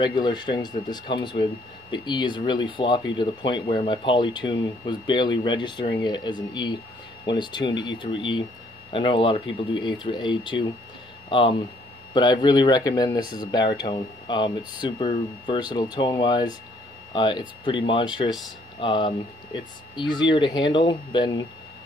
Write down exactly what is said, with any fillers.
regular strings that this comes with, the E is really floppy to the point where my Polytune was barely registering it as an E when it's tuned to E through E. I know a lot of people do A through A too, um, but I really recommend this as a baritone. Um, it's super versatile tone-wise. Uh, it's pretty monstrous. Um, it's easier to handle than